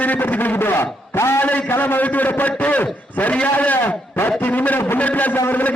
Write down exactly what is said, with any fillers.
காலை களம் அழைத்து விடப்பட்டு சரியாக பத்து நிமிடம் புல்லட் ராஜ் அவர்களுக்கு